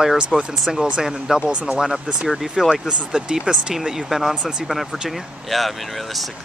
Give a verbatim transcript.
players both in singles and in doubles in the lineup this year. Do you feel like this is the deepest team that you've been on since you've been at Virginia? Yeah, I mean, realistically,